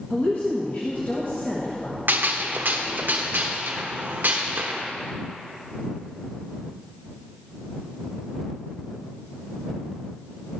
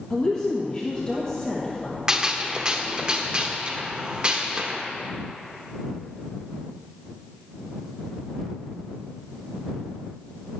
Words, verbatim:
Hallucinations don't scent flowers.